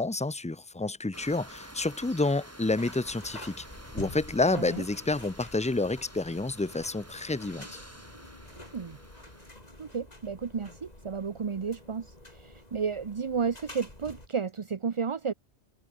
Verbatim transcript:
France, hein, sur France Culture, surtout dans la méthode scientifique, où en fait là, bah, des experts vont partager leur expérience de façon très vivante. Hmm. Ok, bah écoute, merci, ça va beaucoup m'aider, je pense. Mais euh, dis-moi, est-ce que ces podcasts ou ces conférences,